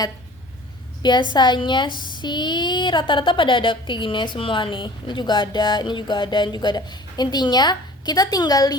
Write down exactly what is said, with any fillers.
Biasanya sih rata-rata pada ada kayak gini semua nih. Ini juga ada, ini juga ada, ini juga ada. Intinya kita tinggal